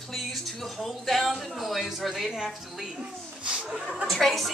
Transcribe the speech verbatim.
Please to hold down the noise or they'd have to leave. Tracy.